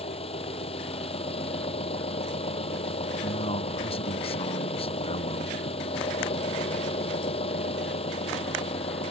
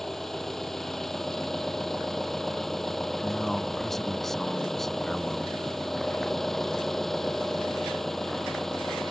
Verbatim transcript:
Now, President Trump is Rambo.